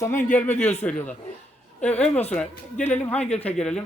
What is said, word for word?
Arabistan'dan gelme diye söylüyorlar. Evet, ondan sonra gelelim hangi ırka gelelim?